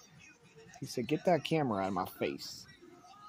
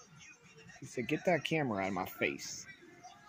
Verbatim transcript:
He said, get that camera out of my face.